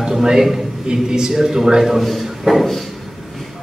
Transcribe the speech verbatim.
to make it easier to write on it.